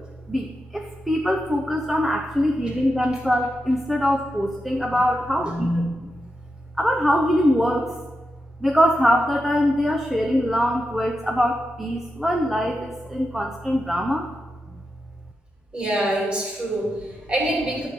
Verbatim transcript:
B. If people focused on actually healing themselves instead of posting about how healing, about how healing works, because half the time they are sharing long quotes about peace while life is in constant drama. Yeah, it's true. And it bec-